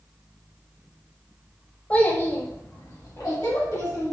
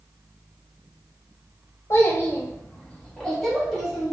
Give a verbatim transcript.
Hola, miren, estamos presentando